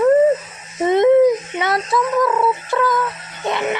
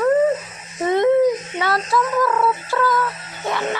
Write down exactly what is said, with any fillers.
நான் தான் ருத்ரா என்ன